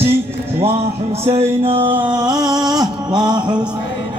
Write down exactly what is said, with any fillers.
وحسينا وحسينا